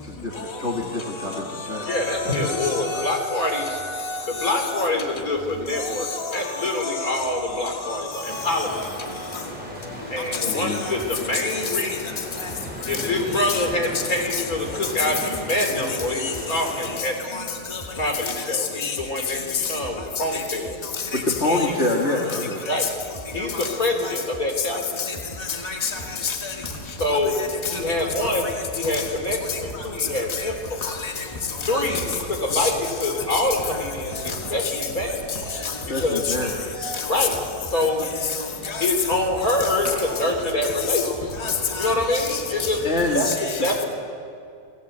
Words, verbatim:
It's different, totally different type of perspective. Yeah, that's it. Block parties, the block parties are good for networking. That's literally all the block parties are in politics. And one of the, the main reason, if Big Brother hadn't came to the cookout, he met him or he was talking at the comedy show. He's the one next to Sean with the ponytail. With the ponytail, yeah. Right. He's the president of that chapter. So he has one, he has connection, two, he has influence. Three, he took a liking to all the comedians, especially bad. Because, right. So it's on her to nurture that relationship. You know what I mean? It's just, and that's